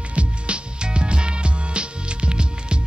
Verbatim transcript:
(no speech)